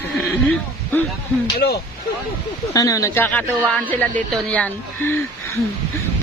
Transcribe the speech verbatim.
Ano? Ano, nagkakatuwaan sila dito niyan.